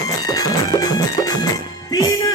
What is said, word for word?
(no speech)